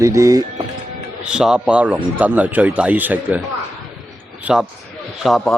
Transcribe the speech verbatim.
呢啲沙巴龍躉係最抵食嘅，沙沙巴。